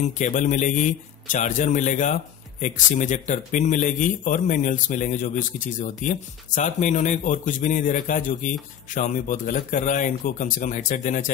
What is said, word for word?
Cable मिलेगी, charger मिलेगा, एक सिम इजेक्टर पिन मिलेगी और मैनुअल्स मिलेंगे, जो भी उसकी चीजें होती है। साथ में इन्होंने और कुछ भी नहीं दे रखा, जो कि Xiaomi बहुत गलत कर रहा है। इनको कम से कम हेडसेट देना चाहिए।